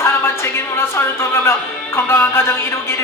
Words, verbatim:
하나만 책임으로 설통하며 건강한 가정 이루기를